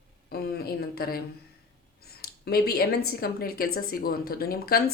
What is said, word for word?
ಏನಂತಾರೆ may be M N C ಕಂಪ್ನಿಯಲ್ಲಿ ಕೆಲಸ ಸಿಗುವಂಥದ್ದು, ನಿಮ್ಮ ಕನಸು